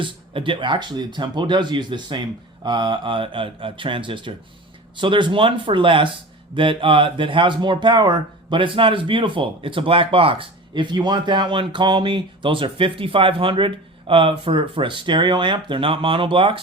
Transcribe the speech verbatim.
Actually, the Tempo does use this same uh, uh, uh, transistor. So there's one for less that uh, that has more power, but it's not as beautiful. It's a black box. If you want that one, call me. Those are fifty-five hundred dollars uh, for, for a stereo amp. They're not monoblocks.